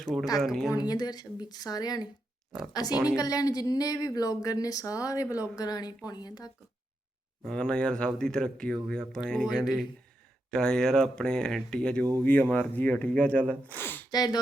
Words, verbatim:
Shoot ਕਰਨੀ ਪਾਉਣੀ ਹੈ ਦੋ ਹਜ਼ਾਰ ਛੱਬੀ ਚ ਸਾਰਿਆਂ ਨੇ। ਅਸੀਂ ਨਹੀਂ ਇਕੱਲਿਆਂ ਨੇ, ਜਿੰਨੇ ਵੀ ਬਲੌਗਰ ਨੇ ਸਾਰੇ ਬਲੌਗਰਾਂ ਨੇ ਪਾਉਣੀ ਹੈ ਤੱਕ। ਮੈਂ ਕਹਿੰਦਾ ਯਾਰ ਸਭ ਦੀ ਤਰੱਕੀ ਹੋਵੇ, ਆਪਾਂ ਇਹ ਨਹੀਂ ਕਹਿੰਦੇ ਚਾਹੇ ਯਾਰ ਆਪਣੇ ਐਂਟੀ ਆ ਜੋ ਵੀ ਆ ਮਰਜ਼ੀ ਆ, ਠੀਕ ਆ ਚੱਲ ਚਾਹੇ